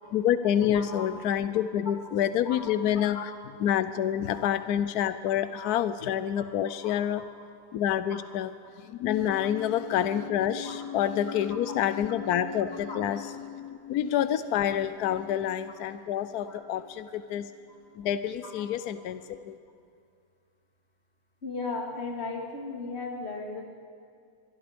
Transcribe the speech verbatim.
We were ten years old trying to predict whether we live in a mansion, apartment, shack, or house, driving a Porsche or a garbage truck, and marrying our current crush or the kid who sat in the back of the class. We draw the spiral, count the lines, and cross off the options with this deadly serious intensity. Yeah, and I think we have learned